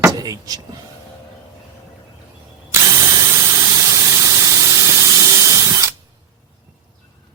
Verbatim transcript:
H.